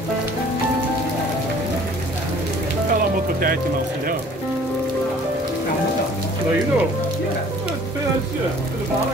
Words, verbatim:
Kalamot with that, you know. No, you know. Yeah.